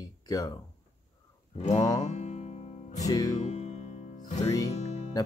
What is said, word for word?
Go. One, two, three.